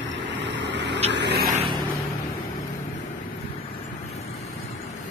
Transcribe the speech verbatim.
(no speech)